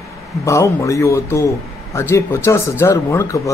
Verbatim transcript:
ભાવ મળ્યો હતો. આજે પચાસ હજાર મણ કપાસ